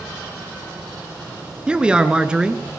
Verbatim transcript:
Here we are, Marjorie.